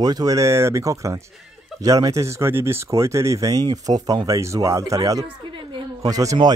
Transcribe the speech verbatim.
O biscoito, ele é bem crocante. Geralmente esses coisas de biscoito, ele vem fofão, velho, zoado, tá ligado? Como se fosse molhado.